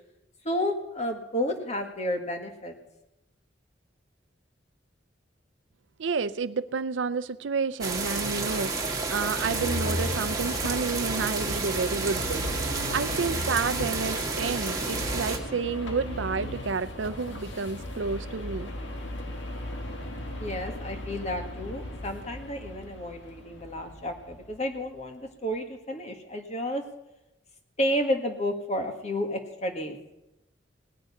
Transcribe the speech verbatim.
So uh, both have their benefits. Yes, it depends on the situation, and you know, uh, I will notice something funny when I read a very good book. I feel sad when it ends. It's like saying goodbye to character who becomes close to me. Yes, I feel that too. Sometimes I even avoid reading the last chapter because I don't want the story to finish. I just stay with the book for a few extra days.